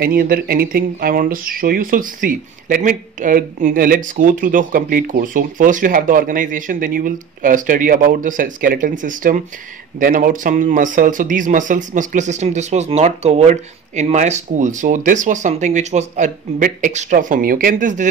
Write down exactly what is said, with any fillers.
any other anything I want to show you. So see, let me uh, let's go through the complete course. So first you have the organization, then you will uh, study about the skeleton system, then about some muscles. So these muscles, muscular system, this was not covered in my school, so this was something which was a bit extra for me. Okay, and this